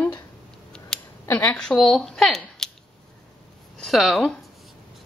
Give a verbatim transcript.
an actual pen. So